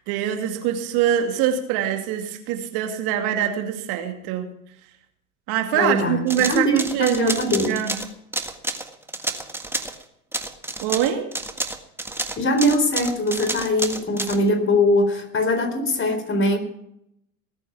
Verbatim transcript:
Deus escute sua- suas preces, que se Deus quiser vai dar tudo certo. Ai, foi Vai ótimo dar. conversar Amém. contigo, Valeu, amiga. amiga. Oi? Já deu certo, você tá aí com uma família boa, mas vai dar tudo certo também.